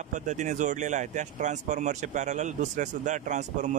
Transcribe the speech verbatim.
पद्धतीने जोडलेला आहे त्याच ट्रान्सफॉर्मरचे पॅरलल दुसऱ्या सुद्धा ट्रान्सफॉर्मर